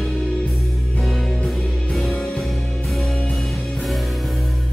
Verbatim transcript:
(no speech)